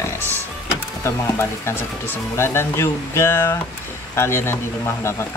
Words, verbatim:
guys, atau mengembalikan seperti semula, dan juga kalian yang di rumah mendapatkan